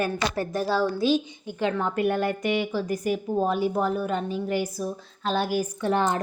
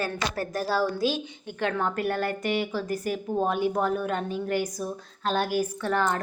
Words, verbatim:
ఎంత పెద్దగా ఉంది. ఇక్కడ మా పిల్లలైతే కొద్దిసేపు వాలీబాల్, రన్నింగ్ రేసు అలాగే ఇసుకలో ఆడు